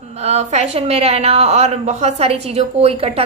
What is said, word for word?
fashion में रहना और बहुत सारी चीजों को इकट्ठा